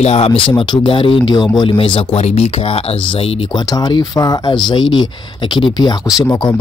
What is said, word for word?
ila amesema tu gari ndio ambalo limeweza kuharibika zaidi. Kwa taarifa zaidi, lakini pia kusema kwamba